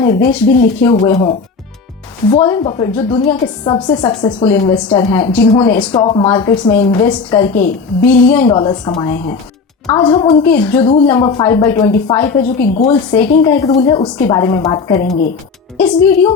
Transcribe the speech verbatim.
निवेश भी लिखे हुए हों। वॉरेन बफेट जो दुनिया के सबसे सक्सेसफुल इन्वेस्टर हैं, जिन्होंने स्टॉक मार्केट्स में इन्वेस्ट करके बिलियन डॉलर्स कमाए हैं, आज हम उनके जो rule number five by twenty five है, जो कि गोल सेटिंग का एक रूल है, उसके बारे में बात करेंगे। इस वीडियो